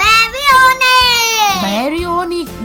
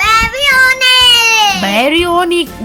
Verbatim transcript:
แบริโอนิกแบริโอนิก